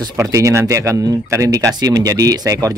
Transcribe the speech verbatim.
Sepertinya nanti akan terindikasi menjadi seekor